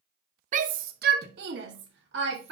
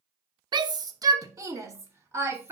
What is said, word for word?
Mister Penis, I